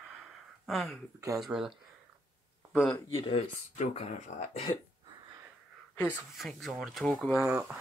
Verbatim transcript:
Oh, who cares really? But, you know, it's still kind of like, here's some things I want to talk about.